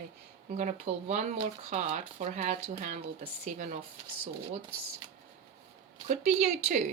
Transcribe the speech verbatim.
I'm going to pull one more card for how to handle the Seven of Swords. Could be you too.